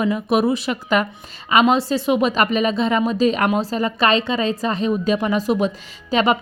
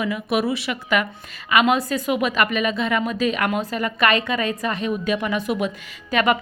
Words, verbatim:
पण करू शकता। अमावस्येसोबत आपल्याला घरामध्ये अमावस्याला काय करायचं आहे उद्यापनासोबत त्या